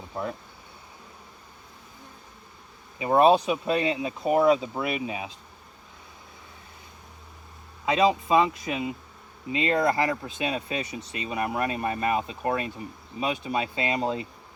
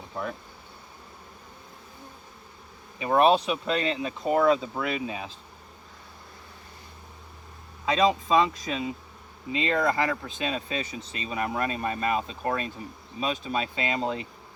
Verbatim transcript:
apart. And we're also putting it in the core of the brood nest. I don't function near one hundred percent efficiency when I'm running my mouth, according to most of my family